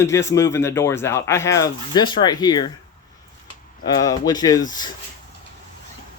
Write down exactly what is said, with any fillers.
just moving the doors out. I have this right here, uh, which is